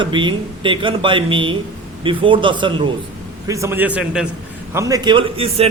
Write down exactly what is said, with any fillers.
Been taken by me before the सन रोज। फिर समझिए sentence, हमने केवल इस